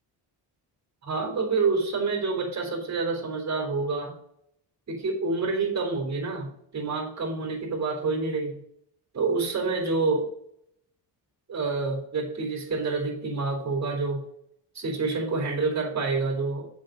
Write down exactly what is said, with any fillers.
हाँ, तो फिर उस समय जो बच्चा सबसे ज्यादा समझदार होगा, क्योंकि उम्र ही कम होगी ना, दिमाग कम होने की तो बात हो ही नहीं रही। तो उस समय जो अ, व्यक्ति जिसके अंदर अधिक दिमाग होगा, जो सिचुएशन को हैंडल कर पाएगा, जो